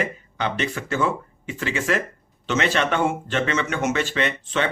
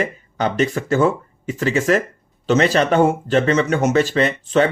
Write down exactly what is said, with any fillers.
आप देख सकते हो इस तरीके से। तो मैं चाहता हूं जब भी मैं अपने होम पेज पे स्वाइप